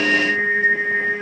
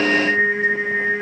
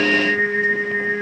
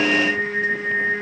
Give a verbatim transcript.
(no speech)